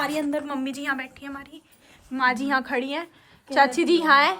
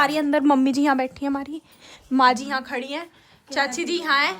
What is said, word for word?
हमारी अंदर मम्मी जी यहाँ बैठी है, हमारी माँ जी यहाँ खड़ी हैं, चाची जी यहाँ है,